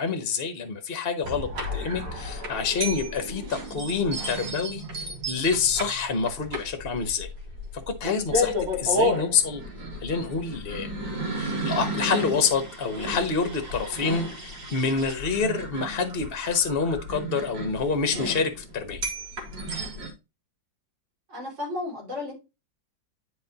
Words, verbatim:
عامل إزاي لمّا في حاجة غلط بتتعمل عشان يبقى في تقويم تربوي للصح المفروض يبقى شكله عامل إزاي. فكنت عايز ممتاز نصيحتِك إزاي وتطوّري. نوصل خلّينا نقول ل لأ لحل وسط أو لحل يرضي الطرفين من غير ما حد يبقى حاسس إن هو متقدّر أو إن هو مش مشارك في التربية. أنا فاهمة ومقدّرة اللي